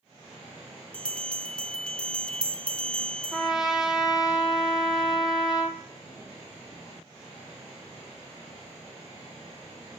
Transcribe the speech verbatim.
(no speech)